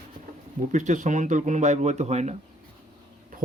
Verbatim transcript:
ভূপৃষ্ঠের সমান্তরাল কোনো বায়ু প্রবাহিত হয় না।